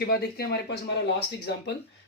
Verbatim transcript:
उसके बाद देखते हैं हमारे पास हमारा लास्ट एग्जाम्पल